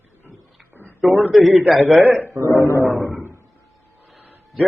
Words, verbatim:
ਚੋਣ ਤੇ ਹੀ ਟਹਿ ਗਏ।